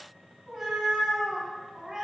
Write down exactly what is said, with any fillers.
(no speech)